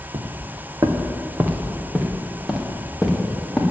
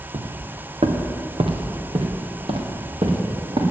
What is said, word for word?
(no speech)